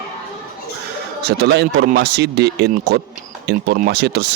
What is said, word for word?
Setelah informasi di encode, informasi tersebut